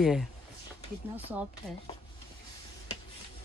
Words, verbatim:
ये कितना सॉफ्ट है।